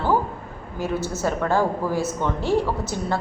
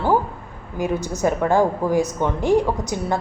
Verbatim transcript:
మీరు రుచికి సరిపడా ఉప్పు వేసుకోండి. ఒక చిన్న